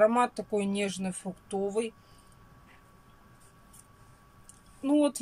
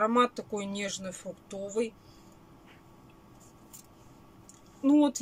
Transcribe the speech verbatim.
Аромат такой нежный, фруктовый. Ну вот